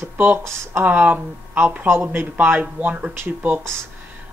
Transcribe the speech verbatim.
The books, um, I'll probably maybe buy one or two books